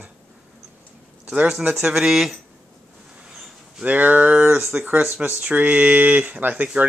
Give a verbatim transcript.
So there's the nativity. There's the Christmas tree, and I think you already